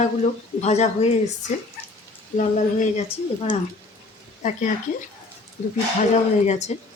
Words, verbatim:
গুলো ভাজা হয়ে এসছে, লাল লাল হয়ে গেছে। এবার একে একে দু পিস ভাজা হয়ে গেছে।